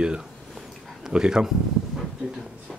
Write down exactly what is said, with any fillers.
了。OK， come。